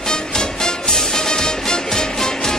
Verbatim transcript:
(no speech)